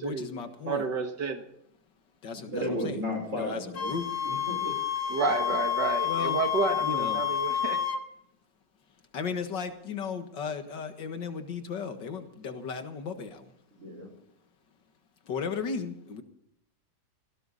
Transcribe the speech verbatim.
Which is my point. Part of us did. That's, a, that's what I'm saying. No, as a group. Right, right, right. Well, it you know, I mean, it's like, you know, uh, uh, Eminem with D twelve. They went double platinum on both their albums. Yeah. For whatever the reason.